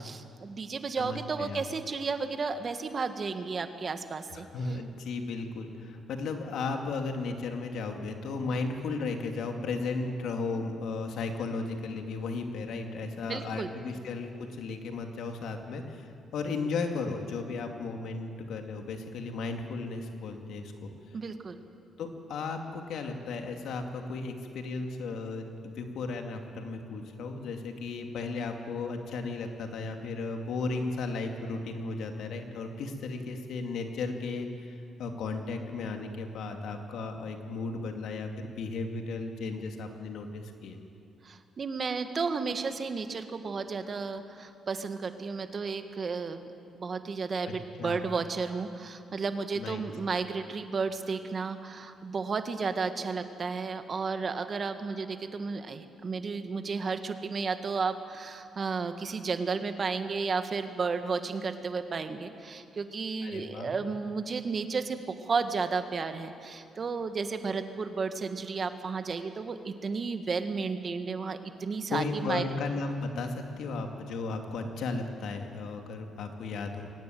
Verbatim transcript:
DJ बजाओगे तो वो कैसे चिड़िया वगैरह वैसे ही भाग जाएँगी आपके आस-पास से। जी, बिल्कुल। मतलब आप अगर नेचर में जाओगे तो माइंडफुल रह के जाओ, प्रेज़ेंट रहो अ, साइकोलॉजिकली भी वहीं पे राइट? ऐसा बिल्कुल, आर्टिफ़िशियल कुछ लेके मत जाओ साथ में और एन्जॉय करो जो भी आप मोमेंट कर रहे हो, बेसिकली माइंडफुलनेस बोलते हैं इसको। बिल्कुल। तो आपको क्या लगता है ऐसा आपका कोई एक्सपीरियंस बिफोर एंड आफ्टर मैं पूछ रहा हूँ जैसे कि पहले आपको अच्छा नहीं लगता था या फिर बोरिंग सा लाइफ रूटीन हो जाता है राइट और किस तरीके से नेचर के कांटेक्ट में आने के बाद आपका एक मूड बदला या फिर बिहेवियरल चेंजेस आपने नोटिस किए? नहीं, मैं तो हमेशा से ही नेचर को बहुत ज़्यादा पसंद करती हूँ। मैं तो एक अ, बहुत ही ज़्यादा एविड अच्छा, बर्ड वॉचर हूँ। मतलब मुझे तो नाइस। माइग्रेटरी बर्ड्स देखना बहुत ही ज़्यादा अच्छा लगता है। और अगर आप मुझे देखें तो मुझे अ, मेरी मुझे हर छुट्टी में या तो आप अ, किसी जंगल में पाएँगे या फिर बर्ड वॉचिंग करते हुए पाएँगे। क्योंकि अरे वाह! अ, मुझे नेचर से बहुत ज़्यादा प्यार है। तो जैसे भरतपुर बर्ड सेंचुरी आप वहाँ जाइए तो वो इतनी वेल मेंटेन्ड है, वहाँ इतनी कोई सारी बर्ड माइग्रे का नाम बता सकती हो आप जो आपको अच्छा लगता है अ, अगर आपको याद हो?